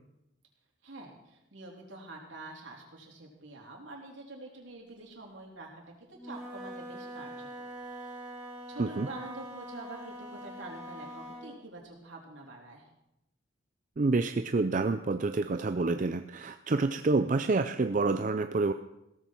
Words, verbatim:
হ্যাঁ, নিয়মিত হাঁটা, শ্বাস-প্রশ্বাসের ব্যায়াম আর নিজের জন্য একটু নিরিবিলি সময় রাখাটা কিন্তু চাপ কমাতে বেশ কার্যকর। ছোট হুম, হুম। আনন্দ খোঁজা বা কৃতজ্ঞতার তালিকা লেখাও কিন্তু ইতিবাচক ভাবনা বাড়ায়। বেশ কিছু দারুণ পদ্ধতির কথা বলে দিলেন। ছোট, ছোট অভ্যাসে আসলে বড় ধরনের পরিবর্তন